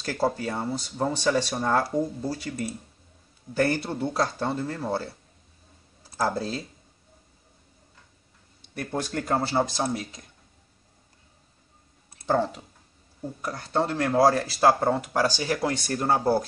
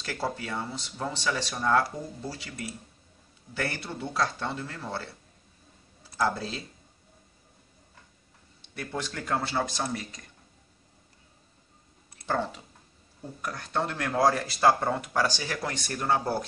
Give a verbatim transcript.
que copiamos, vamos selecionar o boot bin dentro do cartão de memória. Abrir. Depois clicamos na opção Maker. Pronto. O cartão de memória está pronto para ser reconhecido na box.